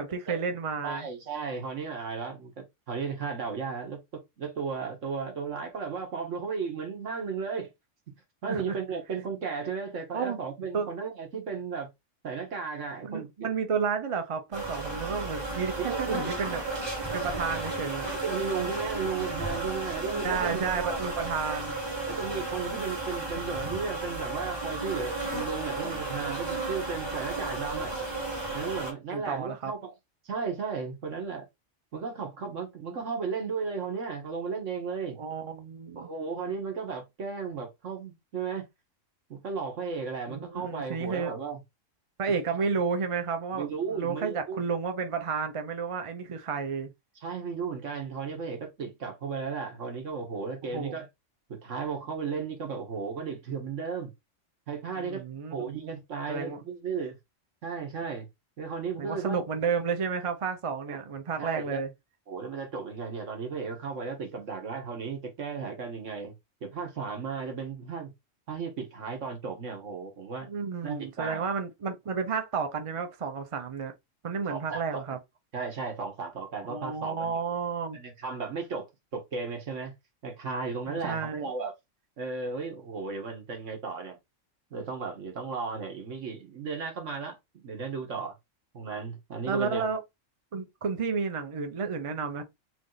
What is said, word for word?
ที่เคยเล่นมาใช่ใช่คราวนี้อายแล้วก็คราวนี้คาดเดายากแล้วแล้วแล้วตัวตัวตัวร้ายก็แบบว่าปลอมตัวเข้าไปอีกเหมือนภาคหนึ่งเลยภาคหนึ่งจะเป็นแบบเป็นคนแก่ใช่ไหมแต่ภาเอ้าคสองเป็นตัวคนหน้าแก่ที่เป็นแบบใส่หน้ากากอ่ะมันคนมันมีตัวร้ายด้วยเหรอครับภาคสองผมนึกว่าเหมือนมีแค่ชื่ออื่นที่เป็นแบบเป็นประธานเฉยมีลุงแม่ลุงเนี่ยลุงเนี่ยลุงๆใช่เนี่ยใช่ประตูประธานจะมีคนที่เป็นเป็นเป็นหยงที่เนี่ยเป็นแบบว่าคอยช่วยเหลือลุงเนี่ยต้องเป็นประธานก็เป็นชื่อเป็นใส่หน้ากากดำอ่ะนั่นเหมือนนั่นแหละเป็นต่อมันก็แล้วครับเข้าไปใช่ใช่คนนั้นแหละมันก็ขับเข้ามันมันก็เข้าไปเล่นด้วยเลยเขาวเนี้ยเขาลงมาเล่นเองเลยอ๋อโอ้โหคราวนี้มันก็แบบแกล้งแบบเข้าใช่ไหมมันก็หลอกพระเอกแหละมันก็เข้าอืมไปโอ้โหทีนี้คือแล้วแบบว่าพระเอกก็ไม่รู้ใช่ไหมครับเพราะว่าไม่รู้รู้ไม่แค่จากรู้ คุณลุงว่าเป็นประธานแต่ไม่รู้ว่าไอ้นี่คือใครใช่ไม่รู้เหมือนกันคราวนี้พระเอกก็ติดกลับเข้าไปแล้วแหละคราวนี้ก็โอ้โหแล้วเกโอ้โหมนี้ก็สุดท้ายพอเข้าไปเล่นนี่ก็แบบโอ้โหก็เด็กเถื่อนเหมือนเดิมใครพลาดอืนี่ก็โอ้โหยิงมกันตายเลยแสดงว่าดื้อๆใช่ใช่แล้วคราวนี้แสดงว่าสมันก็เป็นว่านุกเหมือนเดิมเลยใช่ไหมครับภาคสองเนี่ยเหมือนภาคใช่แล้วแรกเลยโอ้โหแล้วมันจะจบยังไงเนี่ยตอนนี้พระเอกก็เข้าไปแล้วติดกับดักแล้วคราวนี้จะแก้สถานการณ์ยังไงเดี๋ยวภาคสามมาจะเป็นภาคภาคที่ปิดท้ายตอนจบเนี่ยโอ้โหผมว่าอืมน่าติดแสดตามงว่ามันมันมันเป็นภาคต่อกันใช่ไหมครับสองกับสามเนี่ยมันไม่เหสมือนภาคองสามสองแรกหรอครับใช่ใช่สองสามต่อกันเพอ๋ราะภาคสองมันอยังมันยังทำแบบไม่จบจบเกมไงใช่ไหมแต่คาอยู่ตรงนั้นแหละใช่ทำให้เราแบบเออเฮ้ยโอ้โหเดี๋ยวมันจะยังไงต่อเนี่ยเลยต้องแบบเดี๋ยวต้องรอเนี่ยอีกไม่กี่เดือนหน้าก็มาละเดี๋ยวได้ดูต่อตรงนั้นอันนี้แล้วก็มันยัง แล้วแล้วคุณคุณที่มีหนังอื่นเรื่องอื่นแนะนำไหม